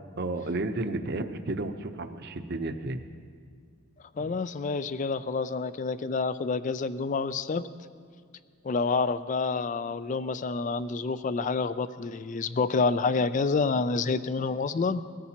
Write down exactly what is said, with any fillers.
اه ننزل نتقابل كده ونشوف هنمشي الدنيا ازاي. خلاص ماشي كده، خلاص انا كده كده هاخد اجازة الجمعة والسبت. ولو هعرف بقى اقول لهم مثلا انا عندي ظروف ولا حاجة، اخبط لي اسبوع كده ولا حاجة اجازة، انا زهقت منهم اصلا.